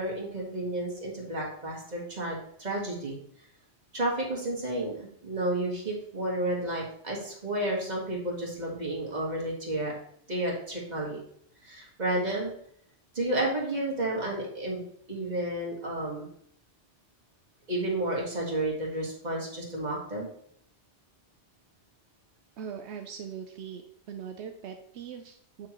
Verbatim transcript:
inconvenience into blockbuster tra- tragedy. Traffic was insane. No, you hit one red light. I swear some people just love being overly thea- theatrically random. Do you ever give them an im- even um even more exaggerated response just to mock them? Oh, absolutely. Another pet peeve.